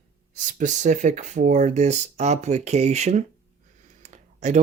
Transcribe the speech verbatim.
specific for this application. I don't